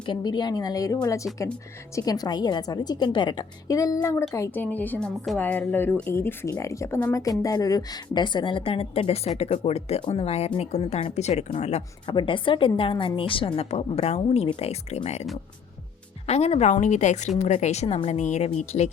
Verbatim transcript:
Chicken biryani, നല്ല എരിവുള്ള chicken chicken fry അല്ല സോറി ചിക്കൻ പെരട്ട, ഇതെല്ലാം കൂടെ കഴിച്ചതിന് ശേഷം നമുക്ക് വയറിലൊരു എരി ഫീലായിരിക്കും. അപ്പോൾ നമുക്ക് എന്തായാലും ഒരു ഡെസേർട്ട്, നല്ല തണുത്ത ഡെസേർട്ടൊക്കെ കൊടുത്ത് ഒന്ന് വയറിനൊക്കെ ഒന്ന് തണുപ്പിച്ചെടുക്കണമല്ലോ. അപ്പോൾ ഡെസേർട്ട് എന്താണെന്ന് അന്വേഷിച്ച് വന്നപ്പോൾ ബ്രൗണി വിത്ത് ഐസ്ക്രീം ആയിരുന്നു. അങ്ങനെ ബ്രൗണി വിത്ത് ഐസ്ക്രീം കൂടെ കഴിച്ച് നമ്മൾ നേരെ വീട്ടിലേക്ക്